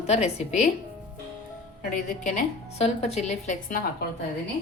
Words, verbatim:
Recipe ನೋಡಿ. ಇದಕ್ಕೇನೆ ಸ್ವಲ್ಪ chilli ಫ್ಲೇಕ್ಸ್ನ ಹಾಕೊಳ್ತಾ ಇದ್ದೀನಿ.